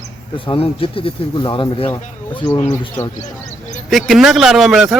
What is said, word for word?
ਤੇ ਸਾਨੂੰ ਜਿੱਥੇ ਜਿੱਥੇ ਵੀ ਕੋਈ ਲਾਰਾ ਮਿਲਿਆ ਵਾ ਅਸੀਂ ਉਹਨਾਂ ਨੂੰ ਡਿਸਚਾਰਜ ਕੀਤਾ। ਤੇ ਕਿੰਨਾ ਕੁ ਲਾਰਵਾ ਮਿਲਿਆ ਸਰ?